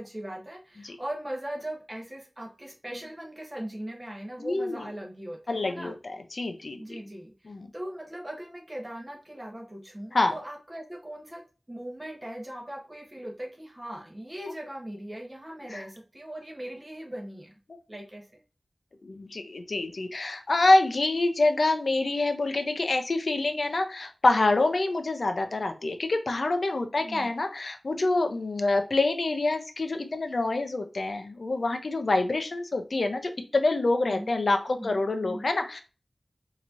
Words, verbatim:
अच्छी बात है जी। और मज़ा जब ऐसे स आपके स्पेशल वन के साथ जीने में आए ना, वो मज़ा जी, अलग ही होता है, है अलग ही ना? होता है। जी, जी, जी, जी। जी। हुँ। तो मतलब अगर मैं केदारनाथ के अलावा पूछूँ, तो हाँ। आपका ऐसा कौन-सा मोमेंट है जहाँ पे आपको ये फ़ील होता है कि हाँ, ये जगह मेरी है, यहाँ मैं रह सकती हूँ और ये मेरे लिए ही बनी है? लाइक ऐसे? जी, जी, जी। अ, ये जगह मेरी है बोल के देखिए ऐसी फीलिंग है ना पहाड़ों में ही मुझे ज़्यादातर आती है क्योंकि पहाड़ों में होता क्या है हुँ। ना वो जो उम, प्लेन एरियाज़ के जो इतने नॉइज़ होते हैं, वो वहाँ की जो वाइब्रेशंस होती है ना, जो इतने लोग रहते हैं, लाखों हुँ, करोड़ों लोग, हुँ। है ना?